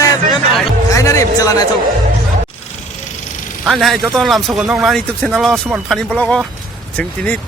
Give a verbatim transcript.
อันไหนจะต้อนรับสกุลน้องร้านยูทูบเชนแนลสมอนพันธุ์บล็อกถึงที่นี่